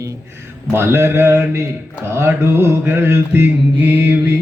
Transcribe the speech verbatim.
മലരണി കാടുകൾ തിങ്ങി